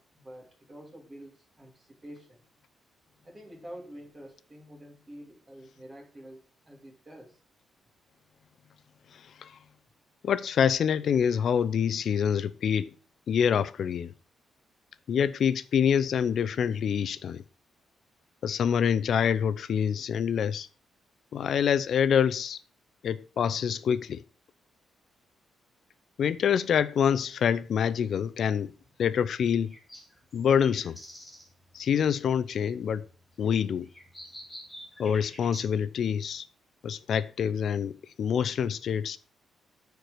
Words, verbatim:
but it also builds anticipation. I think without winter, spring wouldn't feel as miraculous as it does. What's fascinating is how these seasons repeat year after year, yet we experience them differently each time. A summer in childhood feels endless, while as adults it passes quickly. Winters that once felt magical can later feel burdensome. Seasons don't change, but we do. Our responsibilities, perspectives, and emotional states